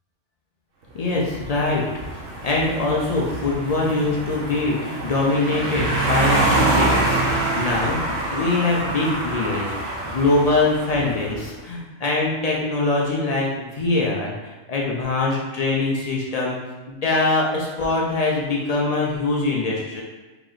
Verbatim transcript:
Yes, right. And also, football used to be dominated by cities. Now, we have big players, global fan base, and technology like V R, advanced training system. The sport has become a huge industry.